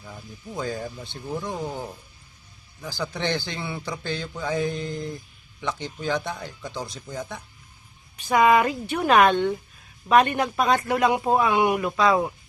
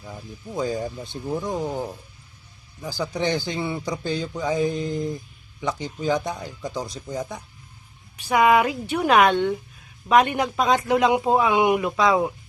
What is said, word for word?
Marami po eh. Siguro nasa thirteen tropeo po ay laki po yata, ay fourteen po yata. Sa regional, bali nagpangatlo lang po ang lupaw.